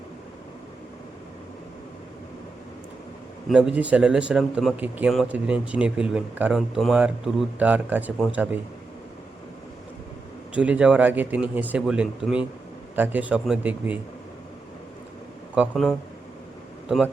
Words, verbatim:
নবীজি সাল্লাল্লাহু আলাইহি সাল্লাম তোমাকে কিয়ামতের দিনে চিনে ফেলবেন, কারণ তোমার দুরূদ তার কাছে পৌঁছাবে। চলে যাওয়ার আগে তিনি হেসে বললেন, তুমি তাকে স্বপ্ন দেখবে। কখনো তোমাকে